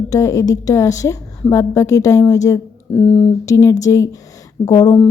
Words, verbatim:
এদিকটায় আসে, বাদ বাকি টাইম ওই যে টিনের যেই গরম